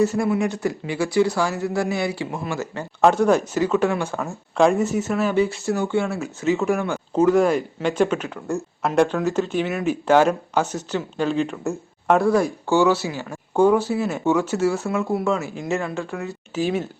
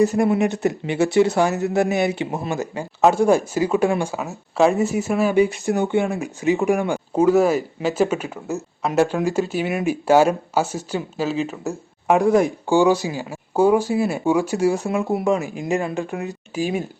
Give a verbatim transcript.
സീസണിന്റെ മുന്നേറ്റത്തിൽ മികച്ചൊരു സാന്നിധ്യം തന്നെയായിരിക്കും മുഹമ്മദ് ഐമാൻ. അടുത്തതായി ശ്രീകുട്ടൻ എം എസ് ആണ്. കഴിഞ്ഞ സീസണെ അപേക്ഷിച്ച് നോക്കുകയാണെങ്കിൽ ശ്രീകുട്ടൻ എം എസ് കൂടുതലായി മെച്ചപ്പെട്ടിട്ടുണ്ട്. അണ്ടർ ട്വന്റി ത്രീ ടീമിന് വേണ്ടി താരം അസിസ്റ്റും നൽകിയിട്ടുണ്ട്. അടുത്തതായി കോറോ സിംഗ് ആണ്. കോറോ സിംഗിനെ കുറച്ച് ദിവസങ്ങൾക്ക് മുമ്പാണ് ഇന്ത്യൻ അണ്ടർ ട്വന്റി ടീമിൽ